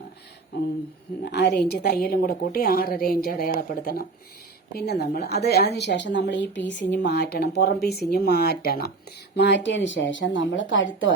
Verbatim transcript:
അര ഇഞ്ച് തയ്യലും കൂടെ കൂട്ടി ആറര ഇഞ്ച് അടയാളപ്പെടുത്തണം. പിന്നെ നമ്മൾ അത് അതിനുശേഷം നമ്മൾ ഈ പീസ് ഇനി മാറ്റണം, പുറം പീസ് ഇനി മാറ്റണം. മാറ്റിയതിന് ശേഷം നമ്മൾ കഴുത്ത്